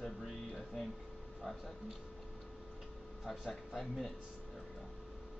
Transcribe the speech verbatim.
every, I think, five seconds? Five seconds, five minutes. There we go.